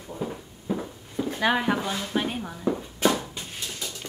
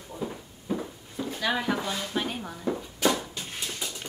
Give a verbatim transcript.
Now I have one with my name on it.